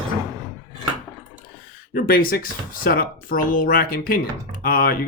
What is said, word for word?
Your basics set up for a little rack and pinion. Uh, you